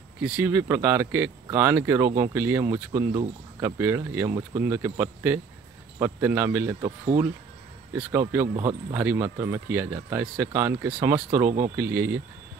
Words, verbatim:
किसी भी प्रकार के कान के रोगों के लिए मुचकुंदू का पेड़ या मुचकुंद के पत्ते, पत्ते ना मिले तो फूल, इसका उपयोग बहुत भारी मात्रा में किया जाता है। इससे कान के समस्त रोगों के लिए ये